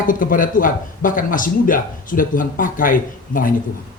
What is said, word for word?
takut kepada Tuhan, bahkan masih muda sudah Tuhan pakai melayani Tuhan.